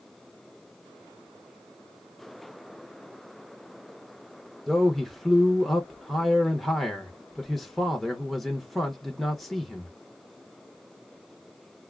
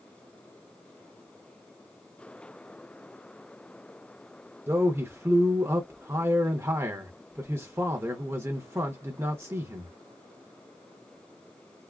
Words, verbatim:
So he flew up higher and higher, but his father, who was in front, did not see him.